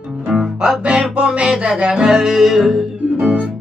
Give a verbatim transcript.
A ver por me da da da.